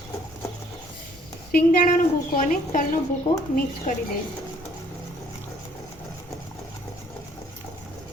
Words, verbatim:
સિંગદાણાનો ભૂકો અને તલનો ભૂકો મિક્સ કરી દઈશ.